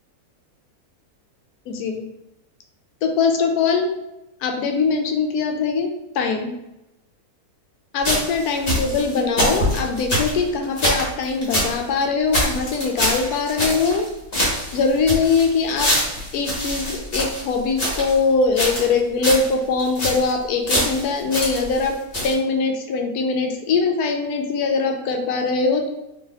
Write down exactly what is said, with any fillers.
जी। तो first of all आपने भी मेंशन किया था ये टाइम। आप अपना टाइम टेबल बनाओ, आप देखो कि कहाँ पे आप टाइम बचा पा रहे हो, कहाँ से निकाल पा रहे हो। ज़रूरी नहीं है कि आप एक चीज़ एक हॉबी को लाइक रेगुलर परफ़ॉर्म करो आप एक एक घंटा नहीं, अगर आप ten minutes, twenty minutes, even five minutes भी अगर आप कर पा रहे हो